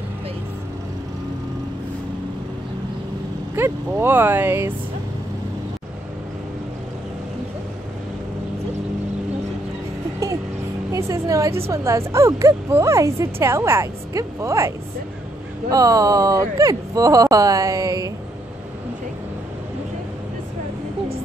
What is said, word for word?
face. Good boys. He says, no, I just want loves. Oh, good boys. A tail wags. Good boys. Good oh, boy. Good boy.